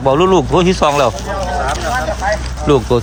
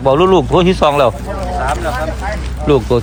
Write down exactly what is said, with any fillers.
บอกลูกๆตัวที่สองแล้วสามแล้วครับลูกตัว